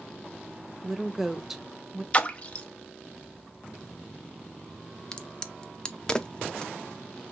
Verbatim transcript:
Little goat. What?